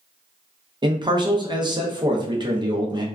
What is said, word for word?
In parcels as set forth, returned the old man.